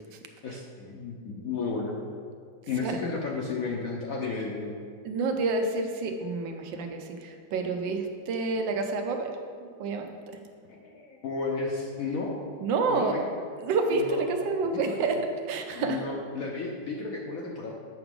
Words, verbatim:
Es muy bueno. Y no sé qué Sa- otra cosa iba a intentar. Ah, dime, dime. No, te iba a decir sí, me imagino que sí, pero ¿viste La Casa de Papel? Obviamente. Pues no, no, re- No, no viste La no, Casa de Papel. no, la vi, vi creo que una temporada.